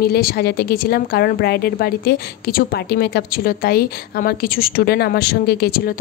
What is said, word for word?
মিলে সাজাতে গেছিলাম, কারণ ব্রাইডের বাড়িতে কিছু পার্টি মেকআপ ছিল, তাই আমার কিছু স্টুডেন্ট আমার সঙ্গে গেছিলো।